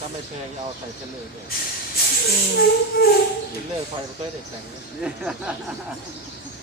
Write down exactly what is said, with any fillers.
ถ้าไม่แพงเอาใส่เทเลอร์ด้วยเทเลอร์ไฟมันก็ได้แต่ง